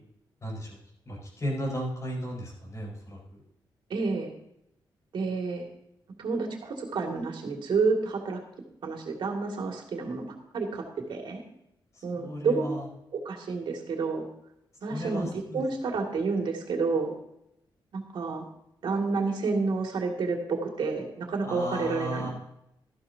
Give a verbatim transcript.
なんでしょう、ま、危険な段階なんですかね、おそらく。ええ。で、友達小遣いもなしにずっと働きっぱなしで、旦那さんは好きなものばっかり買ってて、もうそれどうはおかしいんですけど、それは私も離婚したすごいですね。らって言うんですけど、なんか旦那に洗脳されてるっぽくて、なかなか別れられない。ああ。